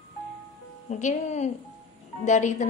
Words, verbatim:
Mungkin dari